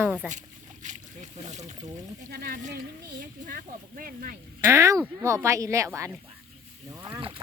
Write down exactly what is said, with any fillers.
เอาซะเด็กคนเราต้องสูงแต่ขนาดแม่นี่นี่ยังสิหาขอบอกแม่นใหม่อ้าวบอกไปอีกแล้วบ้านน้อง